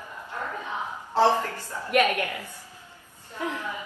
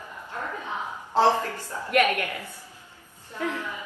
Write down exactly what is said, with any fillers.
I'll fix that. Yeah, yes.